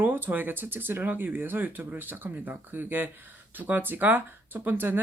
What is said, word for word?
저에게 채찍질을 하기 위해서 유튜브를 시작합니다. 그게 두 가지가 첫 번째는